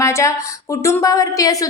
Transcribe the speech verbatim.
माझ्या कुटुंबावरती असू